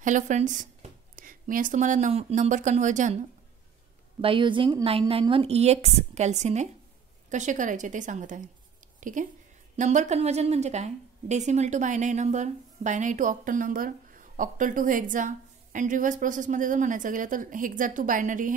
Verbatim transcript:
Hello friends, मी आज तुम्हाला number conversion by using nine nine one E x कॅल्सीने कसे करायचे ते सांगत आहे. ठीक आहे. नंबर कन्वर्जन म्हणजे काय? Decimal to binary number, binary to octal number, octal to hexa and reverse प्रोसेसमध्ये जर म्हणायचं गेलं तर हेक्सा टू बायनरी,